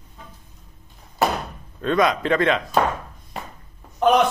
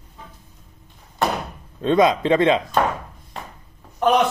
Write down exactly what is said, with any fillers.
Hyvä, pidä pidä. Alas.